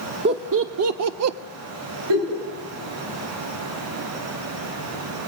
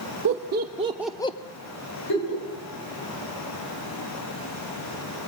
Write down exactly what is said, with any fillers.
(no speech)